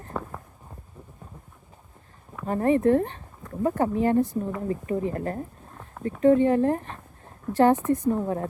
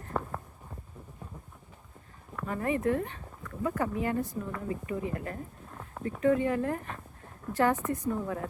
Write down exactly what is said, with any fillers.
ஆனால் இது ரொம்ப கம்மியான ஸ்னோ தான் விக்டோரியாவில். விக்டோரியாவில் ஜாஸ்தி ஸ்னோ வராது.